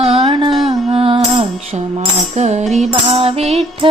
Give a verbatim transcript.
क्षमा करी बा विठ्ठल।